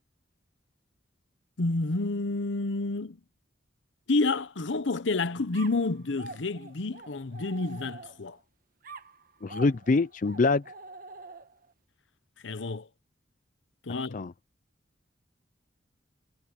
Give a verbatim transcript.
Mhm. Qui a remporté la Coupe du monde de rugby en deux mille vingt-trois? Rugby, tu me blagues? Frérot, toi, Attends.